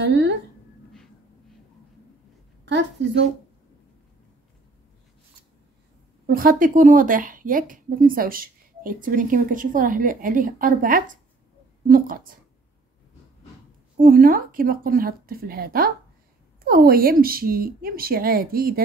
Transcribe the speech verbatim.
القفز، والخط يكون واضح ياك ما تنساوش. هاد التمرين كما كتشوفوا راه عليه اربعه نقط. وهنا كما قلنا هذا الطفل هذا فهو يمشي يمشي عادي. اذا